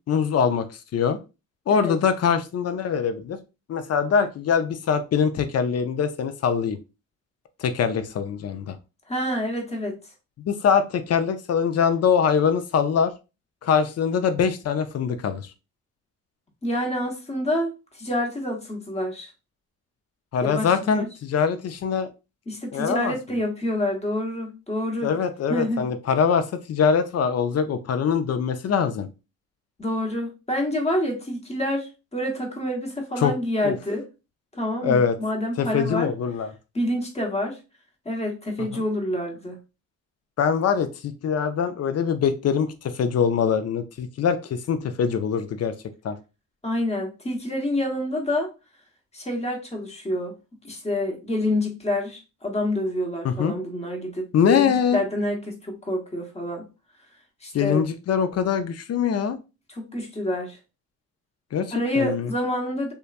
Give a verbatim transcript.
Muz almak istiyor. Orada Evet. da karşılığında ne verebilir? Mesela der ki gel bir saat benim tekerleğimde seni sallayayım. Tekerlek salıncağında. Ha, evet evet. Bir saat tekerlek salıncağında o hayvanı sallar. Karşılığında da beş tane fındık alır. Yani aslında ticarete de atıldılar. Para Yavaş zaten yavaş. ticaret işine İşte yaramaz ticaret de mı? yapıyorlar. Doğru, doğru. Evet evet hani para varsa ticaret var olacak o paranın dönmesi lazım. Doğru. Bence var ya tilkiler böyle takım elbise falan Çok of giyerdi. Tamam mı? evet Madem para tefeci mi var, olurlar? bilinç de var. Evet, Hı tefeci hı. olurlardı. Ben var ya tilkilerden öyle bir beklerim ki tefeci olmalarını. Tilkiler kesin tefeci olurdu gerçekten. Aynen. Tilkilerin yanında da şeyler çalışıyor. İşte gelincikler, adam Hı dövüyorlar hı. falan bunlar gidip. Ne? Gelinciklerden herkes çok korkuyor falan. İşte Gelincikler o kadar güçlü mü ya? çok güçlüler. Gerçekten Parayı mi? zamanında